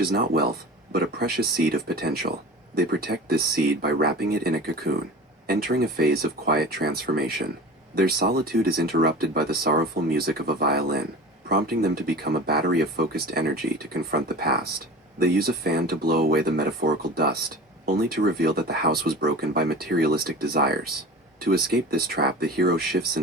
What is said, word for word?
is not wealth, but a precious seed of potential. They protect this seed by wrapping it in a cocoon, entering a phase of quiet transformation. Their solitude is interrupted by the sorrowful music of a violin, prompting them to become a battery of focused energy to confront the past. They use a fan to blow away the metaphorical dust, only to reveal that the house was broken by materialistic desires. To escape this trap, the hero shifts